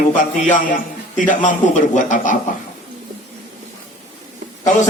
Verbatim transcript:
Bupati yang tidak mampu berbuat apa-apa. Kalau saya